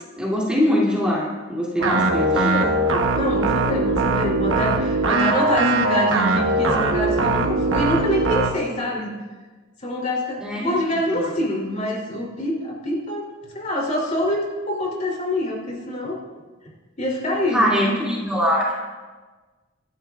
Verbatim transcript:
Eu gostei muito de lá, gostei bastante. Não, gostei, gostei. Vou até, vou até anotar esses lugares aqui, porque são lugares que eu nunca fui e nunca nem pensei, sabe? São lugares que eu vou de viagem sim, mas o pipa, a pipa, sei lá, eu só soube por conta dessa amiga, porque senão ia ficar aí. Ah, é incrível lá.